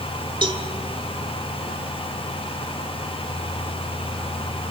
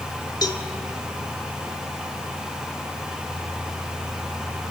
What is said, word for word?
(no speech)